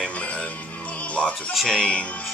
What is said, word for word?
and lots of change.